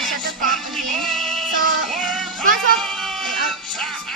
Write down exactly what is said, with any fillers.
Shutterstock again. So first of